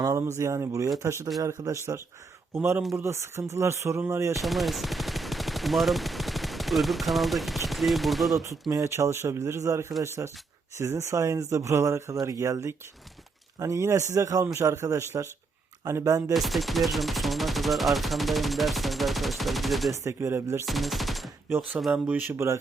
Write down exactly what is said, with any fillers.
Kanalımızı yani buraya taşıdık arkadaşlar. Umarım burada sıkıntılar, sorunlar yaşamayız. Umarım öbür kanaldaki kitleyi burada da tutmaya çalışabiliriz arkadaşlar. Sizin sayenizde buralara kadar geldik. Hani yine size kalmış arkadaşlar. Hani ben destek veririm, sonuna kadar arkandayım derseniz arkadaşlar bize destek verebilirsiniz. Yoksa ben bu işi bırak